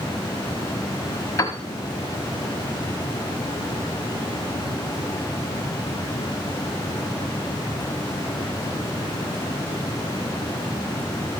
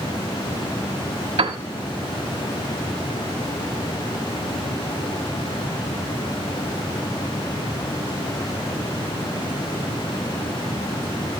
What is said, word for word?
(no speech)